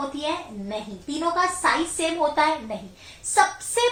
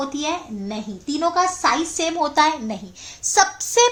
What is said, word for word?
होती है? नहीं। तीनों का साइज सेम होता है? नहीं। सबसे